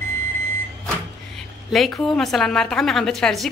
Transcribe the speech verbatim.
ليكو مثلا مرت عمي عم بتفرجيك